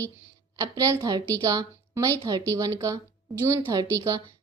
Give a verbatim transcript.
April thirty का, May thirty one का, June thirty का,